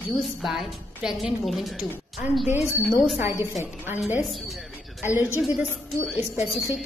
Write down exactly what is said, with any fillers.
used by pregnant women too. And there is no side effect unless allergy with a specific